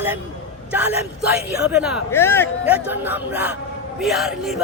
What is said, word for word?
জালেম তৈরি হবে না। এর জন্য আমরা বিহার